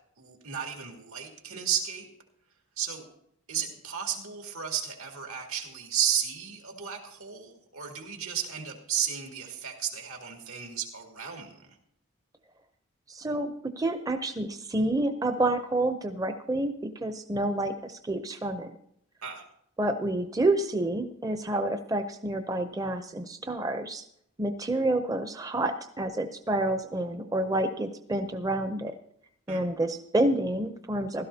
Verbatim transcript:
l- not even light can escape. So, is it possible for us to ever actually see a black hole, or do we just end up seeing the effects they have on things around them? So we can't actually see a black hole directly because no light escapes from it. Ah, What we do see is how it affects nearby gas and stars. Material glows hot as it spirals in or light gets bent around it. hmm, And this bending forms a